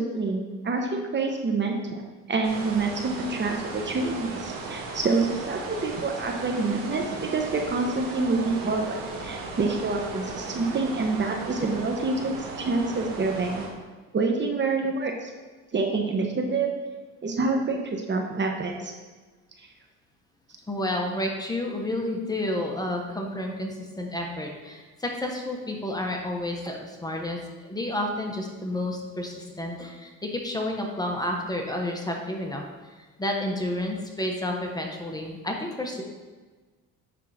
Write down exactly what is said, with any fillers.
Absolutely. Art creates momentum, and momentum attracts opportunities. So successful people act like magnets because they're constantly moving forward. They show up consistently, and that visibility takes chances their way. Waiting rarely works. Taking initiative is how breakthroughs happens. Well, breakthrough really do uh, come from consistent effort. Successful people aren't always the smartest. They often just the most persistent. They keep showing up long after others have given up. That endurance pays off eventually. I think pers-